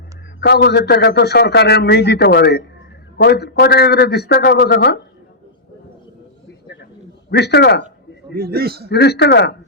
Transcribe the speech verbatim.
কাগজের টাকা তো সরকার এমনি দিতে পারে। কয় টাকা করে দিচ্ছে কাগজ এখন? বিশ টাকা, তিরিশ টাকা?